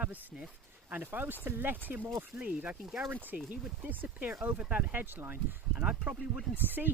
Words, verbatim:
have a sniff, and if I was to let him off lead, I can guarantee he would disappear over that hedge line, and I probably wouldn't see